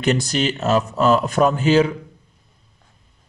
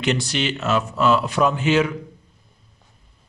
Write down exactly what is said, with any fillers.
You can see uh, uh, from here